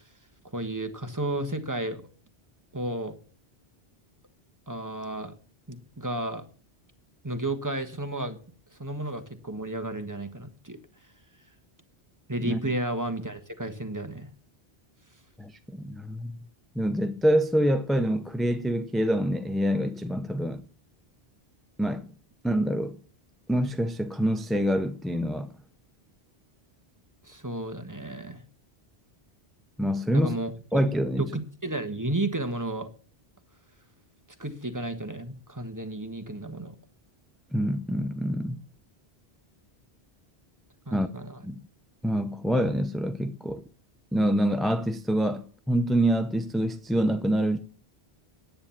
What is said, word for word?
こういう仮想世界を、あーが、の業界そのものが、そのものが結構盛り上がるんじゃないかなっていう。レディープレイヤーワンみたいな世界線だよね。確かにな。でも絶対そういうやっぱりでもクリエイティブ系だもんね。エーアイ が一番多分、まあ、なんだろう。もしかして可能性があるっていうのは、そうだね。まあそれもだからもう、怖いけどね、ちょっと。独自でユニークなものを作っていかないとね、完全にユニークなものを。うんうんうん。あ、感じかな。まあ怖いよね、それは結構。な、なんかアーティストが、本当にアーティストが必要なくなる